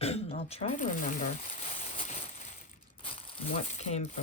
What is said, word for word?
I'll try to remember what came from